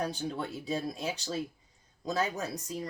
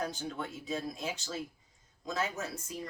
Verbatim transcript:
attention to what you did. And actually, when I went and seen